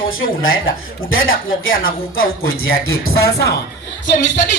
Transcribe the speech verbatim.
Sio unaenda utaenda kuongea na kukaa huko nje ya gate. Sawa sawa. So Mister D